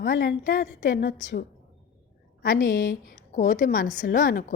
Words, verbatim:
కావాలంటే అది తినొచ్చు అని కోతి మనసులో అనుకో.